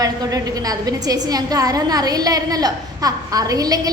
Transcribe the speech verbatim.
വഴക്കോട്ടോട്ടിരിക്കുന്നത്. അത് പിന്നെ ചേച്ചി ഞങ്ങൾക്ക് ആരാന്ന് അറിയില്ലായിരുന്നല്ലോ. ആ അറിയില്ലെങ്കിൽ